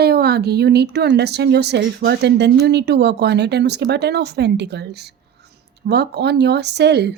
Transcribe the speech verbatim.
हो आगे, you need to understand your self worth and then you need to work on it. And उसके बाद ten of pentacles, work on your self.